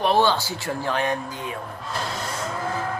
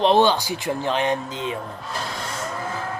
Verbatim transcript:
On va voir si tu vas venir rien me dire.